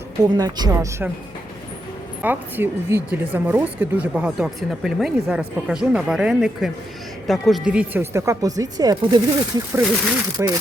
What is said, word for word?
Повна чаша. Акції у відділі заморозки, дуже багато акцій на пельмені, зараз покажу, на вареники. Також дивіться, ось така позиція, я подивилась, їх привезли з Бельгії.